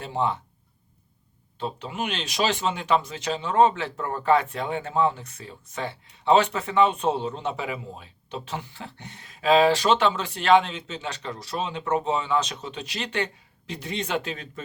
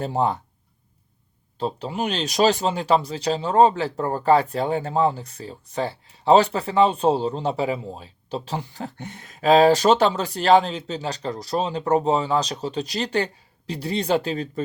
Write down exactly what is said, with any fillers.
нема. Тобто, ну і щось вони там, звичайно, роблять, провокації, але нема в них сил. Все. А ось по фінансу руна перемоги. Тобто, що там росіяни, відповідно, я ж кажу, що вони пробували наших оточити, підрізати, відповідно.